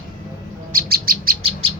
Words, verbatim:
(no speech)